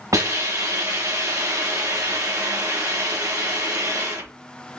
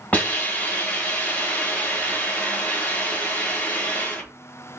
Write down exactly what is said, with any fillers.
(no speech)